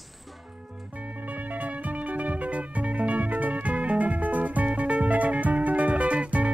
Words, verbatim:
(no speech)